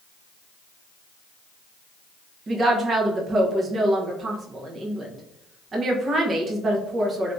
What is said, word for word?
To be godchild of the Pope was no longer possible in England. A mere primate is but a poor sort of